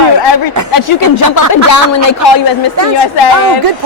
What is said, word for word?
Every, that you can jump up and down when they call you as Miss Teen U S A. Oh, good point.